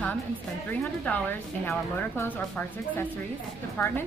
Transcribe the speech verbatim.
Come and spend three hundred dollars in our motor clothes or parts or accessories department